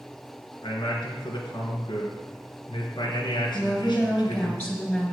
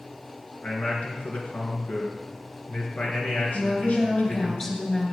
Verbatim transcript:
I am acting for the common good, and if by any accident... Worthy are accounts of the